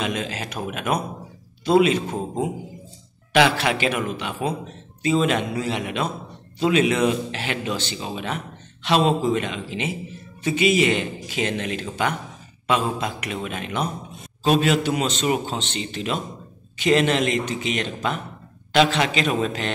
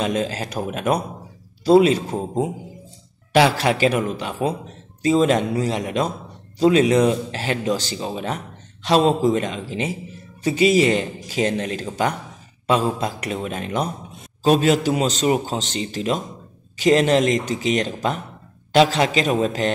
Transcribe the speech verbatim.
le hetoda do tuli ko bu ta kha ke do lo ta ko tiwo da nui ga le do tuli le head do si ko wada hawa ko wada agine tuki ye ke na le de pa pa ko pa kle wada ni lo ko byo tu mo suru khon si tu do ke na le tuki ye de pa ta kha ke do we phe